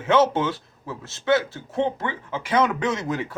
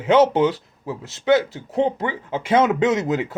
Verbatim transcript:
help us with respect to corporate accountability when it comes